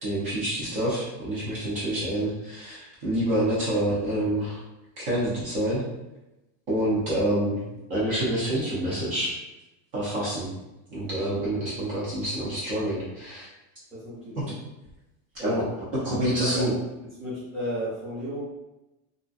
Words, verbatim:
den P H D-Stuff und ich möchte natürlich ein lieber netter ähm, Candidate sein und ähm, eine schöne Thank-You-Message verfassen. Und da äh, bin ich mal gerade so ein bisschen am Struggeln. Ja, probiert es so. Jetzt mit äh, Formulierung.